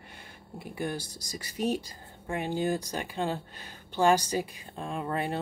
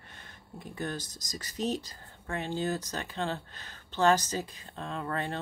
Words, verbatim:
I think it goes to six feet. Brand new. It's that kind of plastic uh, rhino